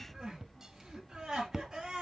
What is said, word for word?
(no speech)